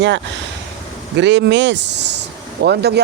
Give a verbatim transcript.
gerimis. Untuk